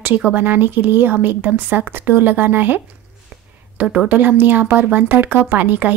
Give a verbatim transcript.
Battery को बनाने के लिए हमें एकदम सख्त डो लगाना है। तो टोटल हमने यहाँ पर वन थर्ड कप पानी का